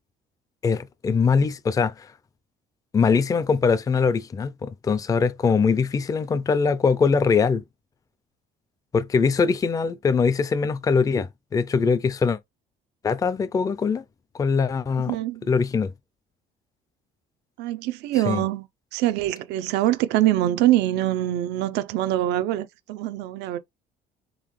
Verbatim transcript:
Es, es malísima, o sea, malísima en comparación a la original, pues. Entonces ahora es como muy difícil encontrar la Coca-Cola real, porque dice original, pero no dice ese menos calorías. De hecho, creo que son las latas de Coca-Cola con la, Ujú. la original. Ay, qué feo. Sí. O sea que el, el sabor te cambia un montón y no, no estás tomando Coca-Cola, estás tomando una...